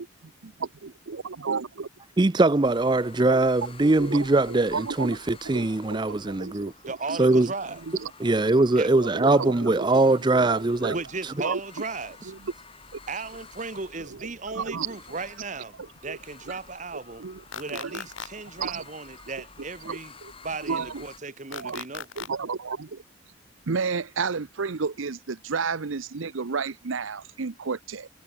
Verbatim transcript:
He talking about the art to drive. D M D dropped that in twenty fifteen when I was in the group. The So it article was drive. yeah, it was a, it Yeah, was an album with all drives. It was like with just all drives. Alan Pringle is the only group right now that can drop an album with at least ten drive on it that everybody in the Quartet community knows. Man, Alan Pringle is the drivingest nigga right now in Quartet.